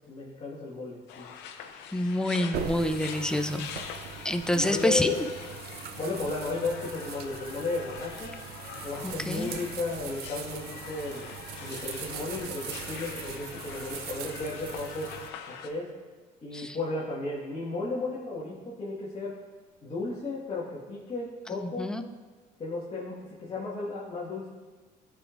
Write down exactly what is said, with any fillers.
Mexicano es el mole, sí. Muy, muy delicioso. Entonces, pues sí. Bueno, por la mole es el mole, el mole de Oaxaca. Oaxaca es muy rica, el estado es muy rico en diferentes moles, diferentes estilos, diferentes colores verdes, rojos, cafés. Y Puebla también. Mi mole, mole favorito tiene que ser dulce, pero que pique poco, uh-huh. que no esté, que sea más, más dulce.